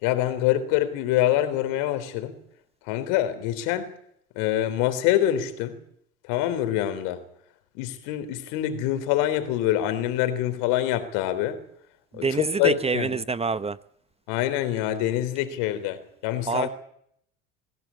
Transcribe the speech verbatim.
Ya ben garip garip rüyalar görmeye başladım. Kanka geçen e, masaya dönüştüm. Tamam mı rüyamda? Üstün üstünde gün falan yapıldı böyle. Annemler gün falan yaptı abi. Çok Denizli'deki garip yani. evinizde mi abi? Aynen ya Denizli'deki evde. Ya misafir Abi